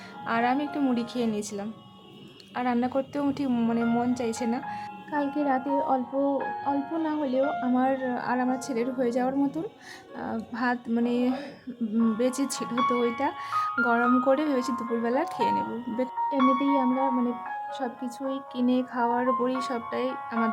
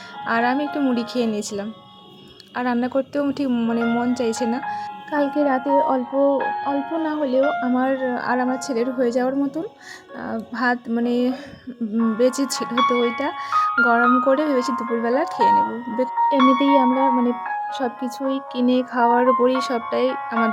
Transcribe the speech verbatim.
আর আমি একটু মুড়ি খেয়ে নিয়েছিলাম। আর রান্না করতেও ঠিক মানে মন চাইছে না। কালকে রাতে অল্প অল্প না হলেও আমার আর আমার ছেলের হয়ে যাওয়ার মতন ভাত মানে বেঁচে ছিল, তো ওইটা গরম করে ভেবেছি দুপুরবেলা খেয়ে নেব। এমনিতেই আমরা মানে সব কিছুই কিনে খাওয়ার উপরেই সবটাই আমাদের